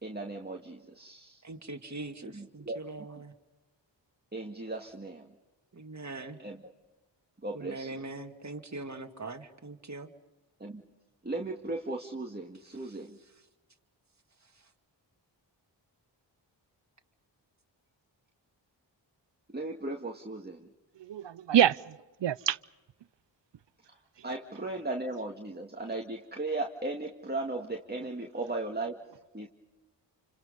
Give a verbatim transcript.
In the name of Jesus. Thank you, Jesus. Thank you, Lord. In Jesus' name. Amen. Amen. God bless amen, you. Amen. Thank you, man of God. Thank you. Amen. Let me pray for Susan. Susan. Let me pray for Susan. Yes. Yes. I pray in the name of Jesus and I declare any plan of the enemy over your life is